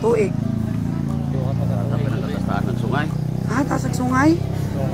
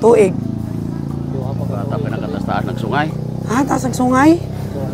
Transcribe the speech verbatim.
tuig. Taas ng sungay. Ah, taas ng sungay?